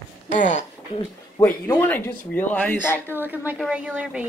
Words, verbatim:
Wait, you know what I just realized? He's acting looking like a regular baby.